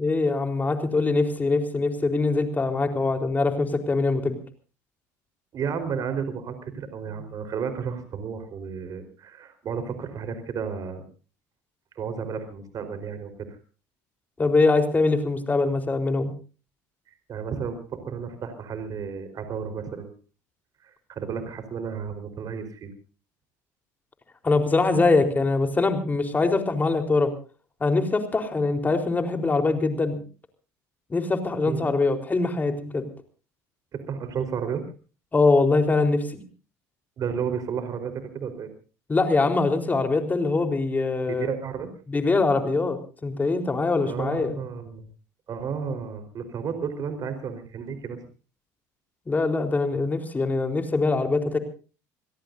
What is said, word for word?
ايه يا عم، قعدت تقول لي نفسي نفسي نفسي، اديني نزلت معاك اهو عشان نعرف نفسك تعمل ايه لما تكبر. يا عم انا عندي طموحات كتير قوي يا عم. خلي بالك انا شخص طموح وبقعد افكر في حاجات كده وعاوز اعملها في المستقبل يعني وكده. طب ايه عايز تعمل ايه في المستقبل مثلا منهم؟ يعني مثلا بفكر ان انا افتح محل عطور مثلا. خلي بالك حاسس ان انا هبقى متميز فيه. انا بصراحه زيك يعني، بس انا مش عايز افتح محل عطاره. انا نفسي افتح، يعني انت عارف ان انا بحب العربيات جدا. نفسي افتح اجنس مم. عربيات، حلم حياتي بجد. تفتح اجنس عربيات؟ اه والله فعلا نفسي. ده اللي هو بيصلح عربيات يعني كده ولا ايه؟ لا يا عم، اجنس العربيات ده اللي هو بي بيبيع عربيات؟ بيبيع العربيات. انت ايه، انت معايا ولا مش معايا؟ اه اه انا اتلخبطت قلت بقى انت عايز تبقى ميكانيكي بس. لا لا، ده انا نفسي، يعني أنا نفسي ابيع العربيات.